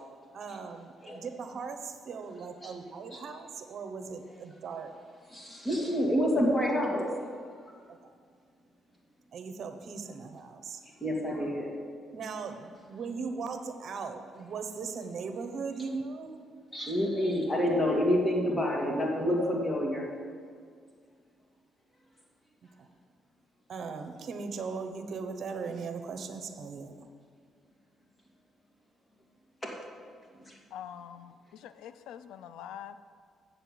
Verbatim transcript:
Um, did the hearth feel like a lighthouse, or was it a dark? Mm-hmm. It was a bright house. Okay. And you felt peace in the house? Yes, I did. Now, when you walked out, was this a neighborhood you knew? Mm-hmm. I didn't know anything about it. Nothing looked familiar. Okay. Um, Kimmy, Joel, you good with that, or any other questions? Oh, yeah. Um, is your ex-husband alive?